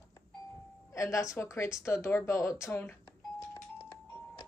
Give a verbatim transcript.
And that's what creates the doorbell tone.